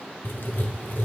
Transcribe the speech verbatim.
(no speech)